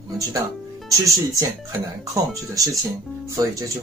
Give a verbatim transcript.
我们知道，吃是一件很难控制的事情，所以这句